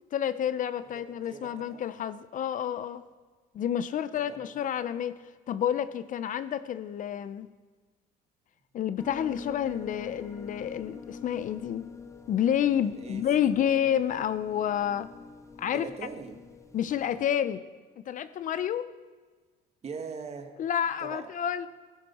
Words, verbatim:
طلعت هي اللعبه بتاعتنا اللي اسمها بنك الحظ. اه اه اه دي مشهوره، طلعت مشهوره عالميا. طب بقول لك ايه، كان عندك ال البتاع اللي شبه ال ال ال- اسمها ايه دي، بلاي الايه؟ بلاي جيم او آه، عارف الاتاري. مش الاتاري، انت لعبت ماريو؟ ياه. لا ما طبعا. تقول.